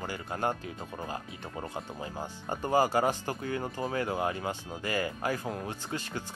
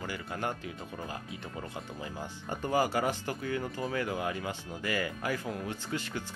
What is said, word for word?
取れるかなというところがいいところかと思います。あとはガラス特有の透明度がありますので iPhone を美しく使